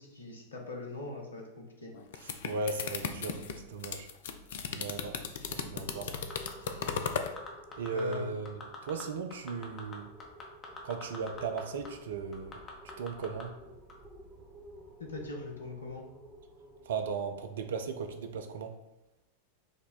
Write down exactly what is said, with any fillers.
Si tu si t'as pas le nom, ça va être compliqué. Ouais, ça va être dur, c'est dommage. Mais non, on va voir. Et euh, toi, sinon, tu, quand tu es à Marseille, tu, te, tu tournes comment? C'est-à-dire, je tourne comment? Enfin, dans, pour te déplacer, quoi, tu te déplaces comment?